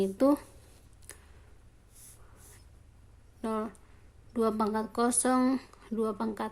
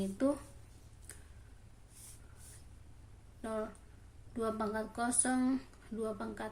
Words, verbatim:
itu dua pangkat kosong, dua pangkat